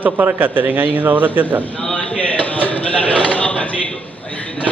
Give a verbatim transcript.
Para acá, ¿tienen ahí en la obra teatral? No, es que no, no me la reunión, Francisco.